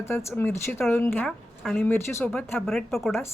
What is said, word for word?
आताच मिरची तळून घ्या आणि मिरचीसोबत हा ब्रेड पकोडा